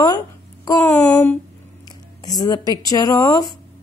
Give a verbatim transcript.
comb. This is a picture of